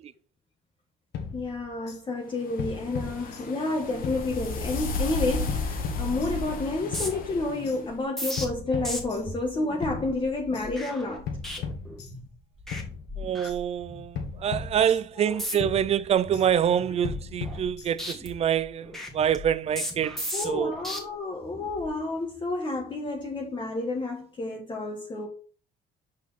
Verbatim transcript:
Yeah, certainly, and uh, yeah, definitely. Then. Any, anyways, uh, more about me. I just wanted to know you about your personal life also. So, what happened? Did you get married or not? Um, I, I'll think uh, when you come to my home, you'll see to get to see my uh, wife and my kids. Oh So wow! Oh wow! I'm so happy that you get married and have kids also.